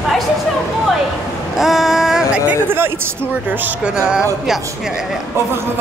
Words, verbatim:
Maar is dit wel mooi? Uh, uh, ik denk dat we wel iets stoerders kunnen. Ja, ja, ja, ja.